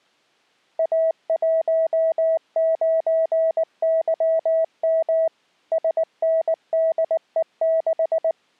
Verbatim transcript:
(no speech)